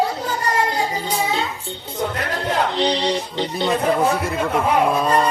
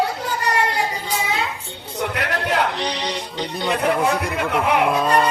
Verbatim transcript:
मात्र